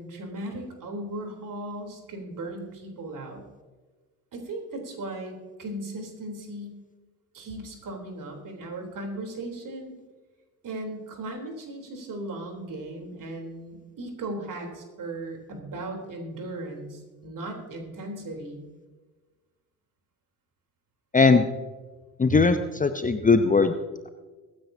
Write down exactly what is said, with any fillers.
Traumatic overhauls can burn people out. I think that's why consistency keeps coming up in our conversation. And climate change is a long game, and eco hacks are about endurance, not intensity. And endurance is such a good word.